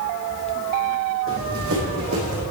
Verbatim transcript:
(no speech)